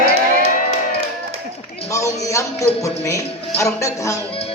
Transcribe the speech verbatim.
maong iampo pud mi arong daghang